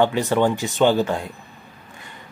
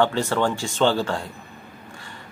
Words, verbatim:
आपले सर्वांचे स्वागत आहे।